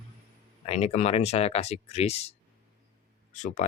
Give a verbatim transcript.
Nah ini kemarin saya kasih grease supaya